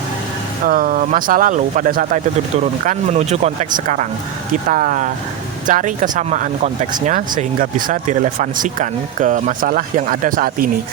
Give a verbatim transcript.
uh, masa lalu pada saat itu diturunkan menuju konteks sekarang. Kita cari kesamaan konteksnya sehingga bisa direlevansikan ke masalah yang ada saat ini.